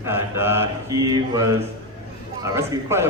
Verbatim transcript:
and uh, he was uh, rescued quite a